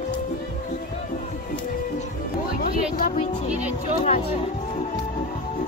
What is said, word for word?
Il est abruti, il est